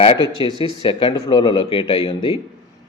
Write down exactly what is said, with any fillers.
Flat వచ్చేసి second ఫ్లోర్లో locate అయ్యి ఉంది.